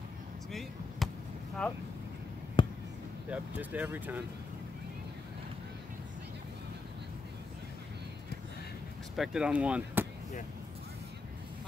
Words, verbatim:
It's me. Out. Yep, just every time. Expect it on one. Yeah.